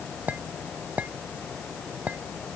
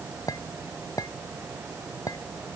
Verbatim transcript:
(no speech)